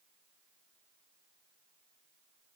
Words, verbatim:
(no speech)